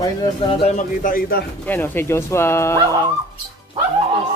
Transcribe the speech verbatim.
Finals na tayo magkita-kita. Yan o, si Joshua